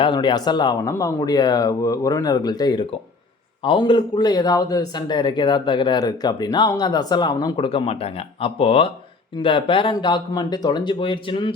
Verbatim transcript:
அதனுடைய அசல் ஆவணம் அவங்களுடைய உறவினர்கள்ட்ட இருக்கும். அவங்களுக்குள்ளே ஏதாவது சண்டை இருக்குது, ஏதாவது தகராறு இருக்குது அப்படின்னா அவங்க அந்த அசல் ஆவணம் கொடுக்க மாட்டாங்க. அப்போது இந்த பேரண்ட் டாக்குமெண்ட்டு தொலைஞ்சு போயிடுச்சுன்னு